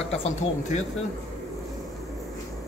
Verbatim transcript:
Fakta Fantomteater.